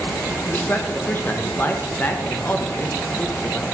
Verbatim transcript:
This record first satisfied that and all the drinks